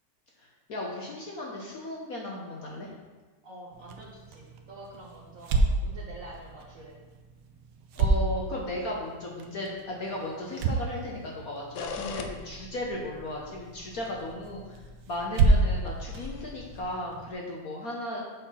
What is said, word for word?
야, 우리 심심한데 스무고개나 한번 할래? 어, 완전 좋지. 너가 그럼 먼저 문제 낼래? 아니면 맞출래? 어, 그럼 내가 먼저 문제, 아, 내가 먼저 생각을 할 테니까 너가 맞춰야 돼. 근데 그 주제를 뭘로 하지? 그 주제가 너무 많으면은 맞추기 힘드니까 그래도 뭐 하나